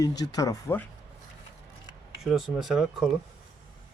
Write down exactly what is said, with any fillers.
ince tarafı var. Şurası mesela kalın.